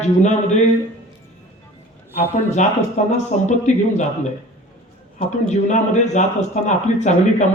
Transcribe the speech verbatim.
जीवनामध्ये आपण जात असताना संपत्ती घेऊन जात नाही. आपण जीवनामध्ये जात असताना आपली चांगली कामं